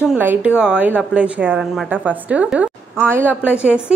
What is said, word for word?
కొంచెం లైట్గా oil apply చేయాలన్నమాట. ఫస్ట్ ఆయిల్ అప్లై చేసి